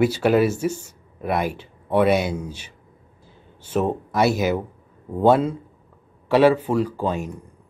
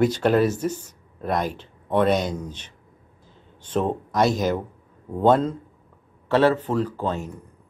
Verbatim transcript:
Which color is this? Right, orange. So I have one colorful coin.